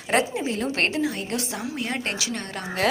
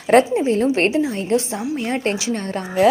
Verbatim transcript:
ரத்னவேலும் வேதநாயகம் செம்மையா டென்ஷன் ஆகுறாங்க.